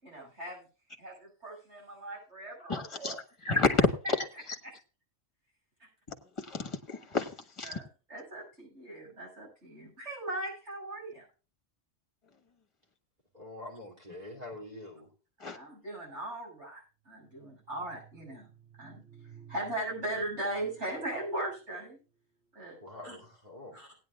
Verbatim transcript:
you know, have have this person in my life forever. uh, that's up to you. That's up to you. Hey, Mike, how are you? Oh, I'm okay. How are you? I'm doing all right. I'm doing all right. You know, I have had better days, have had worse days. But wow. Oh.